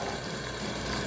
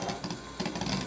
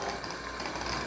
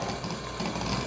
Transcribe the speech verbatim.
(no speech)